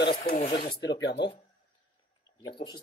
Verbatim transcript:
Teraz po ułożeniu styropianu. Jak to wszystko